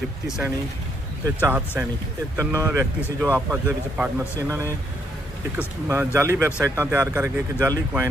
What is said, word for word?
ਦੀਪਤੀ ਸੈਣੀ ਤੇ ਚਾਹਤ ਸੈਣੀ, ਇਹ ਤਿੰਨ ਵਿਅਕਤੀ ਸੀ ਜੋ ਆਪਸ ਦੇ ਵਿੱਚ ਪਾਰਟਨਰ ਸੀ। ਇਹਨਾਂ ਨੇ ਇੱਕ ਜਾਲੀ ਵੈਬਸਾਈਟਾਂ ਤਿਆਰ ਕਰਕੇ ਇੱਕ ਜਾਲੀ ਕੁਆਇਨ